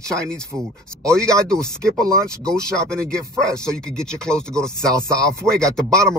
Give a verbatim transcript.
Chinese food. All you gotta do is skip a lunch, go shopping, and get fresh so you can get your clothes to go to Salsa Alfuego at the bottom of